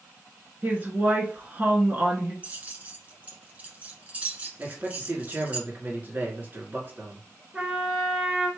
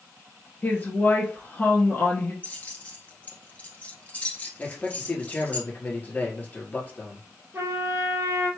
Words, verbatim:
His wife hung on his... I expect to see the chairman of the committee today, Mister Buckstone.